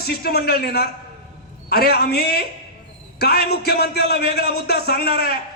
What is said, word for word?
शिष्टमंडळ नेणार. अरे आम्ही काय मुख्यमंत्र्याला वेगळा मुद्दा सांगणार आहे